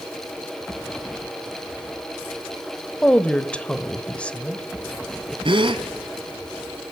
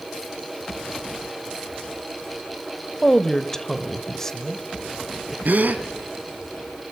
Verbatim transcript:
Hold your tongue, he said.